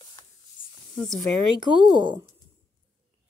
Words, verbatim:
It's very cool.